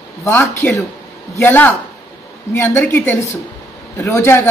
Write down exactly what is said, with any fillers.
వ్యాఖ్యలు ఎలా మీ అందరికీ తెలుసు. రోజా